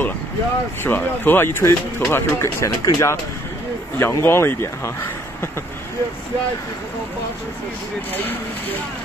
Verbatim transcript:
了，是吧？头发一吹，头发是不是更显得更加阳光了一点哈？